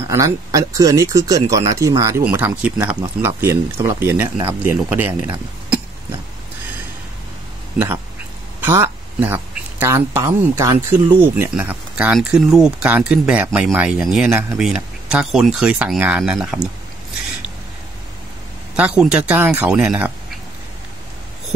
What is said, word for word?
อันนั้นคืออันนี้คือเกินก่อนนะที่มาที่ผมมาทำคลิปนะครับเนาะสำหรับเหรียญสำหรับเหรียญเนี้ยนะครับเหรียญหลวงพ่อแดงเนี่ยนะครับนะครับพระนะครับการปั๊มการขึ้นรูปเนี่ยนะครับการขึ้นรูปการขึ้นแบบใหม่ๆอย่างเงี้ยนะพี่นะถ้าคนเคยสั่งงานนะนะครับถ้าคุณจะจ้างเขาเนี่ยนะครับ